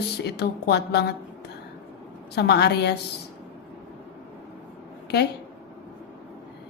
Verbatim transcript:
itu kuat banget sama Aries. Oke. Okay?